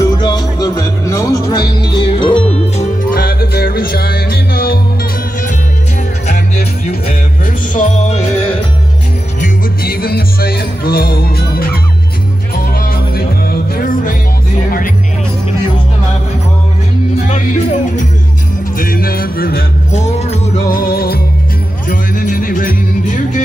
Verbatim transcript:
Rudolph the red-nosed reindeer had a very shiny nose, and if you ever saw it, you would even say it glows. All of the other reindeer used to laugh and call him names. They never let poor Rudolph join in any reindeer game.